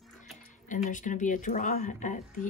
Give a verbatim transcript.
And there's going to be a draw at the